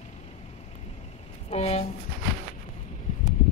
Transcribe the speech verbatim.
Mm.